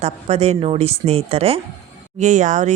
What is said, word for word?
ತಪ್ಪದೇ ನೋಡಿ ಸ್ನೇಹಿತರೆ. ನಿಮಗೆ ಯಾವ